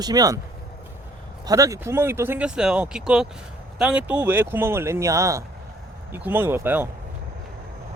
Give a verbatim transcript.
보시면 바닥에 구멍이 또 생겼어요. 기껏 땅에 또 왜 구멍을 냈냐, 이 구멍이 뭘까요?